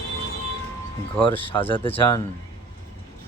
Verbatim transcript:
ঘর সাজাতে চান?